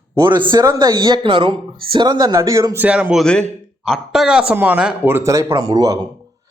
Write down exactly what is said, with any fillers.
ஒரு சிறந்த இயக்குனரும் சிறந்த நடிகரும் சேரும்போது அட்டகாசமான ஒரு திரைப்படம் உருவாகும்.